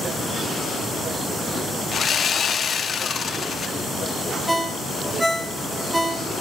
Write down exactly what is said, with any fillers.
(no speech)